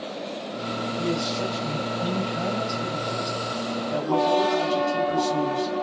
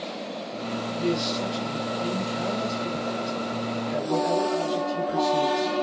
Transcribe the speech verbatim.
Yes, such an informal response. There were no adjective pursuits.